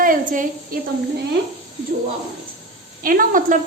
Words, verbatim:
થયેલ છે એ તમને જોવા મળે છે। એનો મતલબ